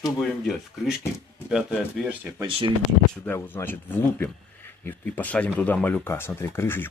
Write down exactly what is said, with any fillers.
Что будем делать? В крышке пятое отверстие, посередине сюда вот, значит, влупим и, и посадим туда малюка. Смотри, крышечку